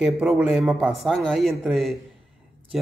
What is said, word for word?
qué problema pasan ahí entre